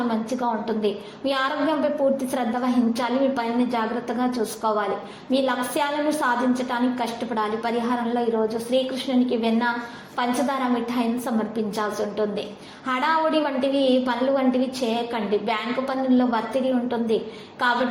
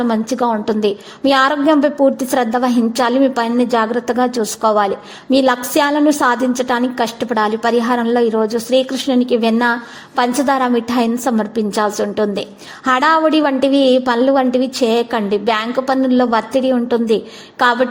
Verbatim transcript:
మంచిగా ఉంటుంది. మీ ఆరోగ్యంపై పూర్తి శ్రద్ధ వహించాలి. మీ పనిని జాగ్రత్తగా చూసుకోవాలి. మీ లక్ష్యాలను సాధించడానికి కష్టపడాలి. పరిహారంలో ఈరోజు శ్రీకృష్ణునికి వెన్న పంచదార మిఠాయిని సమర్పించాల్సి ఉంటుంది. హడావుడి వంటివి పనులు వంటివి చేయకండి. బ్యాంకు పనుల్లో ఒత్తిడి ఉంటుంది కాబట్టి